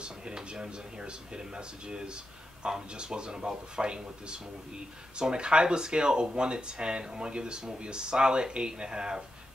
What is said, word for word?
Some hidden gems in here, some hidden messages. Um, it just wasn't about the fighting with this movie. So on a Kaiba scale of one to ten, I'm going to give this movie a solid eight and a half.